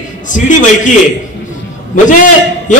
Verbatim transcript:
CD बैकी आहे. म्हणजे